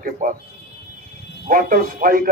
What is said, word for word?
के पास वाटर सफाई